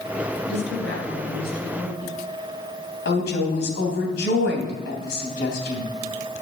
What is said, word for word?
Mister Rector, Ojo was overjoyed at the suggestion.